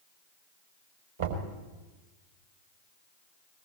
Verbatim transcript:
(no speech)